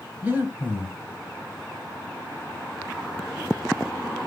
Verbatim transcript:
Yeah.